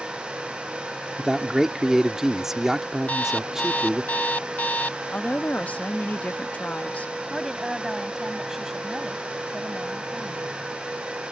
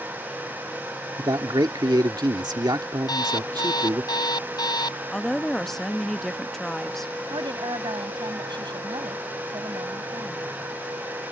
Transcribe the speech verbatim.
Without great creative genius, he occupied himself chiefly with. Although there are so many different tribes, How did Aragorn intend that she should know it, given their own family?